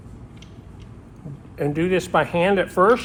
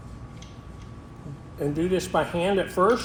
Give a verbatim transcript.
And do this by hand at first.